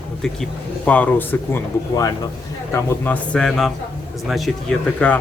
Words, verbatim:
такі пару секунд буквально. Там одна сцена, значить, є така